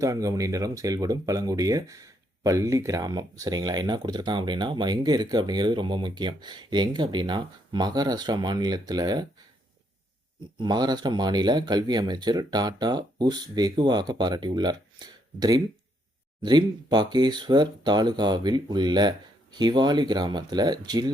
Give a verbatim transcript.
நான்கு மணி நேரம் செயல்படும் பழங்குடிய பள்ளி கிராமம். சரிங்களா, என்ன கொடுத்துருக்கான் அப்படின்னா எங்கே இருக்குது அப்படிங்கிறது ரொம்ப முக்கியம். இது எங்கே அப்படின்னா மகாராஷ்டிரா மாநிலத்தில் மகாராஷ்டிரா மாநில கல்வி அமைச்சர் டாடா புஷ் வெகுவாக பாராட்டியுள்ளார். த்ரிம் த்ரிம் பாகேஸ்வர் தாலுகாவில் உள்ள ஹிவாலி கிராமத்தில் ஜில்லா